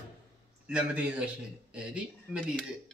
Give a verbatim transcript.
لا ما دايزاش هادي ما دايزاش.